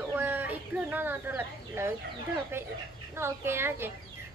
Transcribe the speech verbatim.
ít plus nó nó là lợi nó ok nó ok á chị.